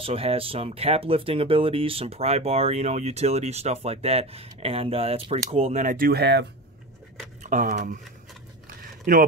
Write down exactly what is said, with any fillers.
Also has some cap lifting abilities, some pry bar, you know, utility stuff like that, and uh, that's pretty cool. And then I do have, um, you know, a